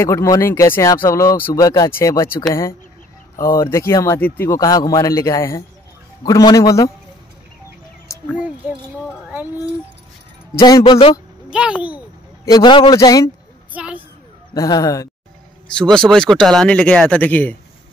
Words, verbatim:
Good morning, कैसे हैं आप सब लोग। सुबह का छः बज चुके हैं और देखिए हम अदिति को कहाँ घुमाने लेके आए हैं। गुड मॉर्निंग बोल दो, जय हिंद बोल दो, एक बार बोलो जय हिंद। सुबह सुबह इसको टहलाने लेके आया था। देखिए